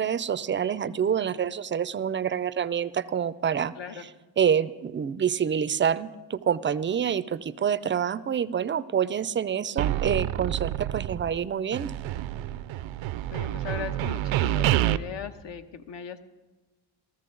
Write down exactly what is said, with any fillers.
redes sociales ayudan, las redes sociales son una gran herramienta como para Claro, eh, visibilizar tu compañía y tu equipo de trabajo y bueno, apóyense en eso, eh, con suerte pues les va a ir muy bien. bueno, pues agradezco muchísimo las ideas, eh, que me hayas